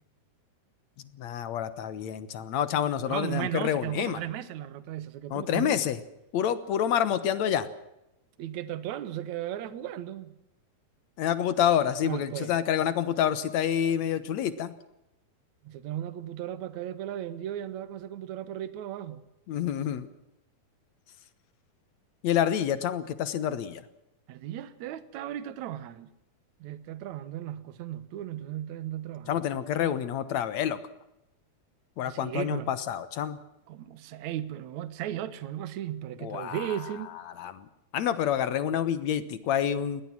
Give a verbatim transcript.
Nah, ahora está bien, chamo. No, chamo, nosotros No, nos un tenemos mes que no, serían reunir, como tres mano. meses la rata esa, se quedó No, como tres tres meses. meses. Puro, puro marmoteando allá. Y que tatuando, se quedó ahora jugando. En la computadora, sí, porque Ah, el chico pues. se cargó una computadorcita ahí medio chulita. Se trajo una computadora para acá y después la vendió y andaba con esa computadora para arriba y para abajo. Y el ardilla, chamo, ¿qué está haciendo ardilla? Ardilla debe estar ahorita trabajando. Debe estar trabajando en las cosas nocturnas, entonces está, está Chamo, trabajando. tenemos que reunirnos otra vez, loco. ¿Ahora cuántos Sí, años han pero pasado, chamo? como seis, pero o- seis, ocho, algo así, para que está difícil. Guau, Ah, no, pero agarré una billetico ahí, un